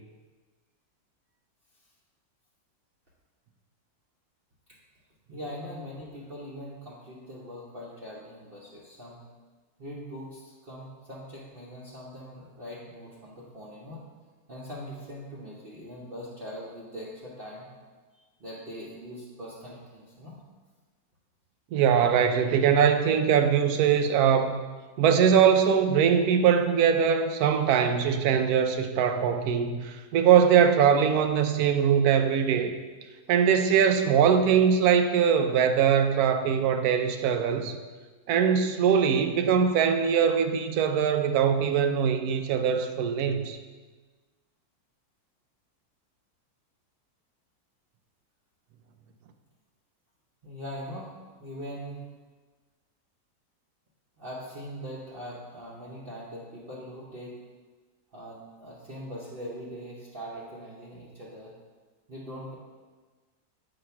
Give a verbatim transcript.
Yeah, I know many people even complete their work while traveling in buses. Some read books, come, some check magazines, some of them write notes on the phone, you know, and some listen to music. Even bus travel with the extra time that they use personal things, you know. Yeah, right, Ritik. And I think abuses, uh, buses also bring people together. Sometimes strangers start talking because they are traveling on the same route every day. And they share small things like uh, weather, traffic, or daily struggles, and slowly become familiar with each other without even knowing each other's full names. Yeah, you know, even I've seen that uh, uh, many times that people who take uh, uh, same buses every day start recognizing each other. They don't